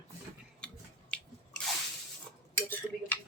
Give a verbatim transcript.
Natutubig ako.